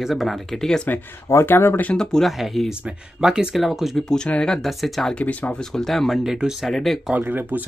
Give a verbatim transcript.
से बना रखे, ठीक है इसमें। और कैमरा प्रोटेक्शन तो पूरा है ही इसमें। बाकी इसके अलावा कुछ भी पूछना रहेगा दस से चार के बीच में ऑफिस खुलता है, मंडे टू सैटरडे। कॉल करके पूछ